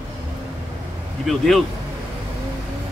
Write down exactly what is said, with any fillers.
E meu Deus,